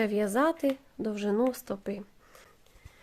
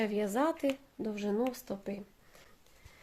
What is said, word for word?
В'язати довжину стопи.